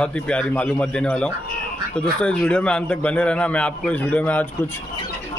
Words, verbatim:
बहुत ही प्यारी मालूमात देने वाला हूँ। तो दोस्तों इस वीडियो में अंत तक बने रहना। मैं आपको इस वीडियो में आज कुछ